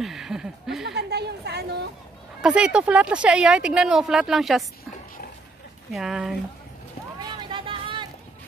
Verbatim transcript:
Mas maganda yung sa ano. Kasi ito flat na siya, ay. Tignan mo, flat lang siya. Yan.